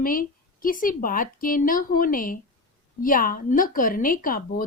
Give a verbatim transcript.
में किसी बात के न होने या न करने का बोध